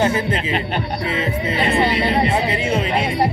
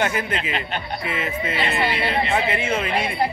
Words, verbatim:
La gente que, que este, ha querido venir